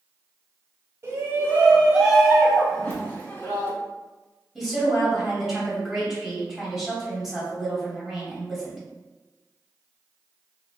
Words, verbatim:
He stood a while behind the trunk of a great tree, trying to shelter himself a little from the rain, and listened.